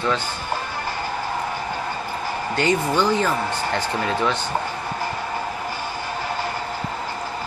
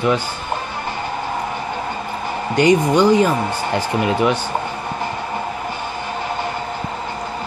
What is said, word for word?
to us. Dave Williams has committed to us.